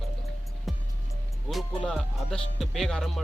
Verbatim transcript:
ಗುರುಕುಲ ಆದಷ್ಟು ಬೇಗ ಆರಂಭ